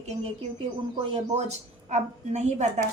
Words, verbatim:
क्योंकि उनको ये बोझ अब नहीं बर्दाश्त